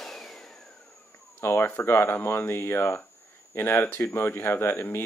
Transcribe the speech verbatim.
Oh, I forgot. I'm on the, uh, in attitude mode, you have that immediate